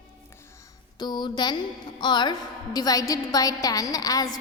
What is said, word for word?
तो then or divided by ten as